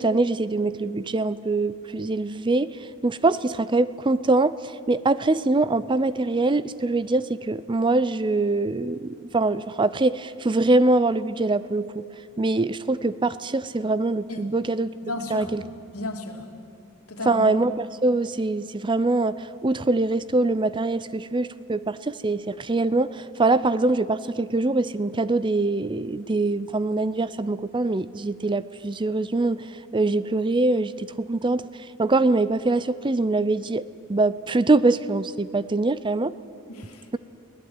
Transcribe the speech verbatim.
année, j'essaie de mettre le budget un peu plus élevé. Donc, je pense qu'il sera quand même content. Mais après, sinon, en pas matériel, ce que je voulais dire, c'est que moi, je... Enfin, genre, après, il faut vraiment avoir le budget là pour le coup. Mais je trouve que partir, c'est vraiment le plus beau cadeau que tu Bien peux faire à sûr, quelqu'un. bien sûr, Enfin, et totalement. moi, perso, c'est c'est vraiment, euh, outre les restos, le matériel, ce que tu veux, je trouve que partir, c'est c'est réellement... Enfin, là, par exemple, je vais partir quelques jours et c'est mon cadeau des, des... Enfin, mon anniversaire de mon copain, mais j'étais la plus heureuse du monde. Euh, j'ai pleuré, euh, j'étais trop contente. Et encore, il m'avait pas fait la surprise, il me l'avait dit, bah, plutôt parce qu'on sait pas tenir, carrément.